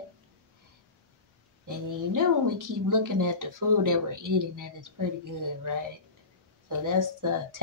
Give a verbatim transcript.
And you know when we keep looking at the food that we're eating, that it's pretty good, right? So that's the